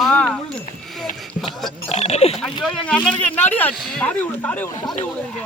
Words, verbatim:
ஐயோ எங்க அண்ணனுக்கு என்னடி ஆச்சு? தாடி விடு தாடி விடு தாடி விடு